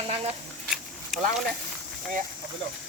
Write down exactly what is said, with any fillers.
นั่งนะเอาล้างมันเลยอย่างเงี้ยเอาไปเลย